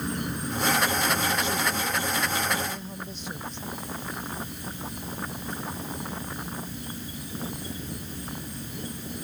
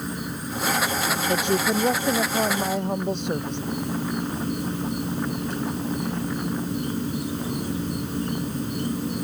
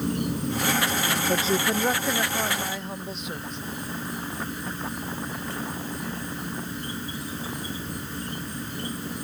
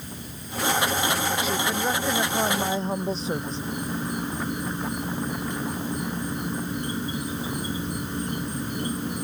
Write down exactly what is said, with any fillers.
that you've been reckoning upon my humble service.